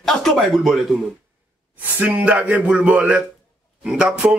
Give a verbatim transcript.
Est-ce que vous avez pour le bolet tout le monde? Si vous avez pour le bolet, nous avons